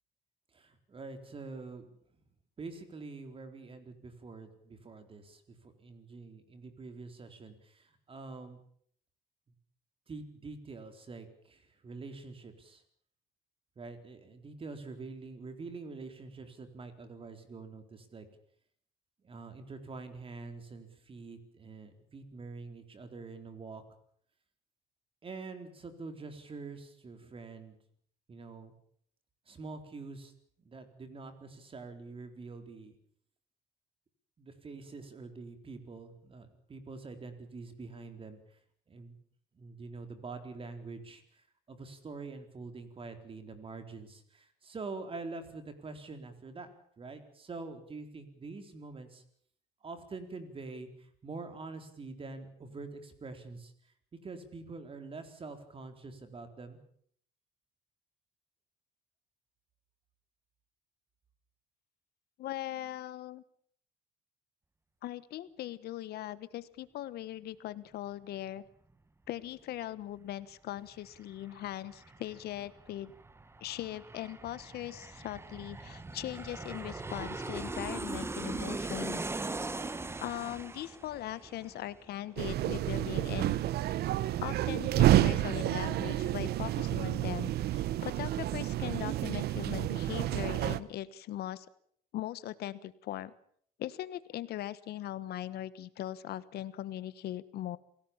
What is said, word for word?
Right. So basically, where we ended before before this, before in the in the previous session, um, de- details like relationships, right? Eh, Details revealing revealing relationships that might otherwise go unnoticed, like uh, intertwined hands and feet, and feet mirroring each other in a walk, and subtle gestures to a friend, you know, small cues that did not necessarily reveal the the faces or the people, uh, people's identities behind them, and you know the body language of a story unfolding quietly in the margins. So I left with a question after that, right? So do you think these moments often convey more honesty than overt expressions because people are less self-conscious about them? Well, I think they do, yeah, because people rarely control their peripheral movements consciously. Hands fidget, feet shift, and postures subtly changes in response to environment and emotion. Um, these small actions are candid, revealing, and often universally acknowledged by focusing on them. Photographers can document human behavior in its most, most authentic form. Isn't it interesting how minor details often communicate more?